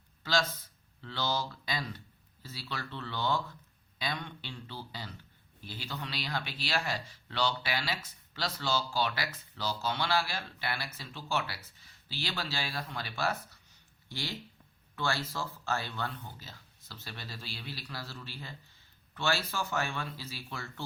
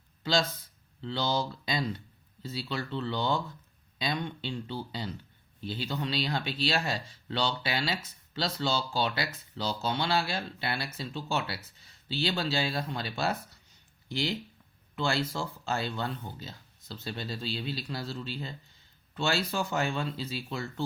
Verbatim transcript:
Plus log N is equal to log M into N. यही तो हमने यहाँ पे किया है, log ten x plus log cot x, log common आ गया, ten x into cot x, तो ये बन जाएगा हमारे पास, ये ट्वाइस ऑफ आई वन हो गया। सबसे पहले तो ये भी लिखना ज़रूरी है, twice of I one is equal to